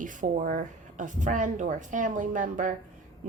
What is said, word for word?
for a friend or a family member,